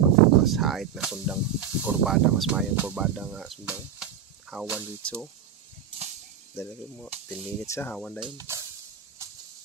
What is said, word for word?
pagbukas hait na sundang kurbada, mas mayang kurbada nga sundang hawan dito. Dahil mo ten minutes sa hawan dayon.